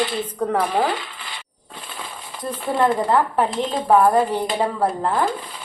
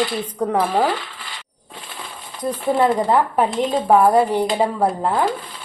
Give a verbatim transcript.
తీసుకుందాము. చూస్తున్నారు కదా, పల్లీలు బాగా వేగడం వల్ల